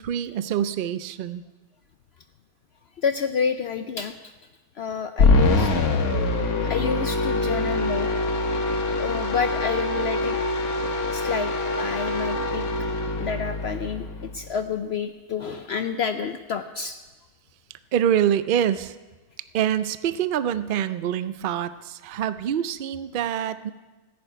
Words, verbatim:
free association. That's a great idea. Uh, I used I used to journal more, uh, but I will let it slide. I might pick that up again. It's a good way to untangle thoughts. It really is. And speaking of untangling thoughts, have you seen that